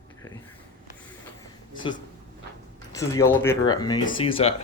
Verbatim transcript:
Okay. This is, this is the elevator at Macy's at